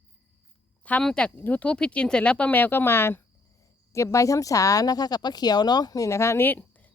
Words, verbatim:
ทำจาก ยูทูบ พี่จินเสร็จแล้วป้าแมวก็มาเก็บใบช้ำฉานะคะกับป้าเขียวเนาะนี่นะคะนี่